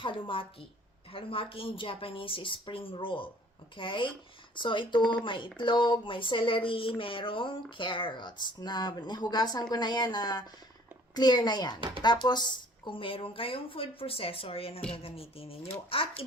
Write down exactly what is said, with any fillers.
halumaki. Halumaki in Japanese is spring roll. Okay? So, ito, may itlog, may celery, merong carrots. Na, nahugasan ko na yan, na clear na yan. Tapos, kung meron kayong food processor, yan ang gagamitin ninyo. At